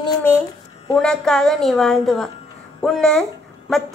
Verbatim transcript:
இனிமே உனக்காக நீ வாழ்ந்து வா. உன்னை மற்ற